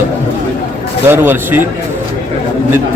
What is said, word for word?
दरवर्षी नित्य